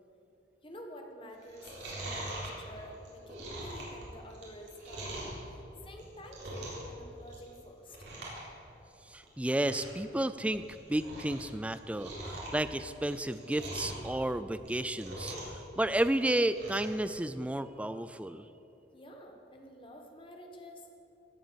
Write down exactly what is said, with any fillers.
You know what matters is the gesture, making believe the other is tired, saying thank you and apologizing first. Yes, people think big things matter, like expensive gifts or vacations. But everyday kindness is more powerful. Yeah, and love marriages